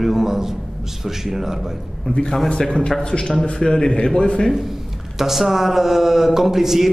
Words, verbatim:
verschiedene Arbeit. Und wie kam jetzt der Kontakt zustande für den Hellboy-Film? Das war äh, kompliziert.